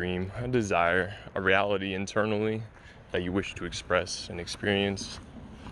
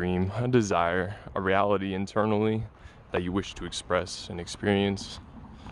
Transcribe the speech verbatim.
dream, a desire, a reality internally that you wish to express and experience.